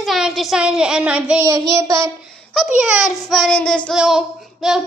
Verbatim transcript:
I've decided to end my video here, but hope you had fun in this little little